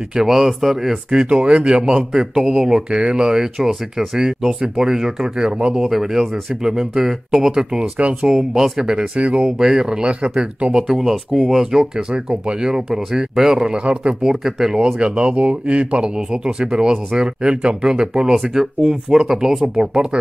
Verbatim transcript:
y que va a estar escrito en diamante todo lo que él ha hecho. Así que sí, Dustin Poirier, yo creo que hermano deberías de simplemente tómate tu descanso, más que merecido, ve y relájate, tómate unas cubas, yo que sé compañero, pero sí, ve a relajarte porque te lo has ganado y para nosotros siempre vas a ser el campeón de pueblo. Así que un fuerte aplauso por parte de